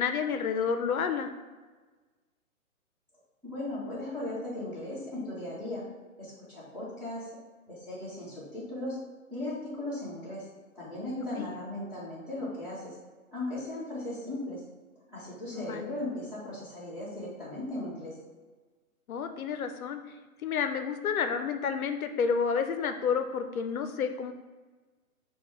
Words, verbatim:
Nadie a mi alrededor lo habla. Bueno, puedes rodearte de inglés en tu día a día. Escucha podcasts de series sin subtítulos y lee artículos en inglés. También ayuda a Ok, narrar mentalmente lo que haces, aunque sean frases simples. Así tu cerebro vale. empieza a procesar ideas directamente en inglés. Oh, tienes razón. Sí, mira, me gusta narrar mentalmente, pero a veces me atoro porque no sé cómo